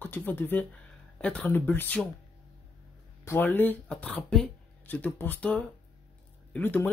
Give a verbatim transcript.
Côte d'Ivoire devait être en ébullition pour aller attraper cet imposteur et lui demander